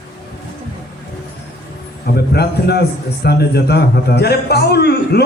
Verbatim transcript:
હવે પ્રાર્થના સ્થાને જતા હતા ત્યારે પાઉલ